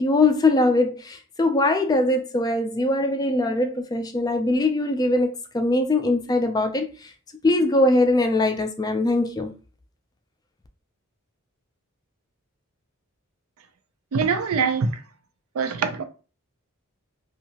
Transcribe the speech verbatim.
You also love it. So why does it so? As you are a very learned professional, I believe you will give an ex- amazing insight about it. So please go ahead and enlighten us, ma'am. Thank you. You know, like, first of all,